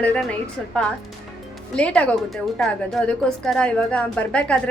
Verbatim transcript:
ಮಾಡಿದ್ರೆ ನೈಟ್ ಸ್ವಲ್ಪ ಲೇಟಾಗಿ ಹೋಗುತ್ತೆ ಊಟ ಆಗೋದು. ಅದಕ್ಕೋಸ್ಕರ ಇವಾಗ ಬರಬೇಕಾದ್ರೆ